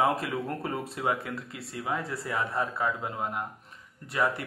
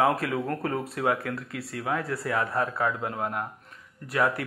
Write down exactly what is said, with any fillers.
गांव के लोगों को लोक सेवा केंद्र की सेवाएं जैसे आधार कार्ड बनवाना, जाति